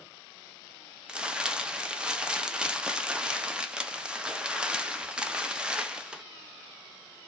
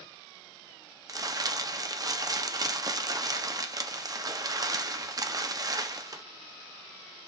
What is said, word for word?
(no speech)